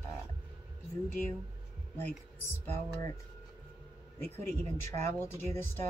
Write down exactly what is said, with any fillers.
uh, voodoo, like spell work. They could have even traveled to do this stuff.